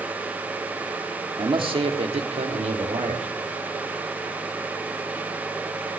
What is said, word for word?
I must see if they did kill any of the wires.